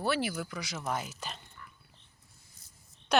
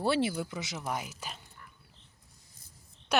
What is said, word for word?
регіоні ви проживаєте.